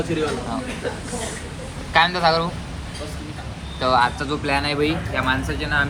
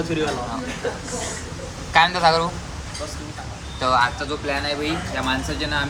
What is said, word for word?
काय म्हणता सागर? तर आजचा जो प्लॅन आहे भाई, या माणसाचे ना